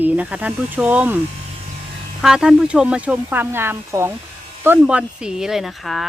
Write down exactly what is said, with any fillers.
นะคะท่านผู้ชมพาท่านผู้ชมมาชมความงามของต้นบอนสีเลยนะคะ